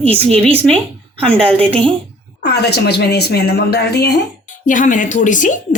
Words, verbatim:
इसलिए भी इसमें हम डाल देते हैं आधा चम्मच। मैंने इसमें नमक डाल दिया है। यहाँ मैंने थोड़ी सी